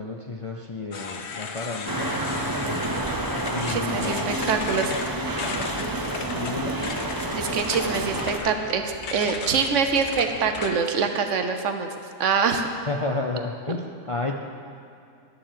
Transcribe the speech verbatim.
Chismes y espectáculos. Es que chismes y espectáculos. Eh, chismes y espectáculos. La casa de los famosos. Ah. Ay.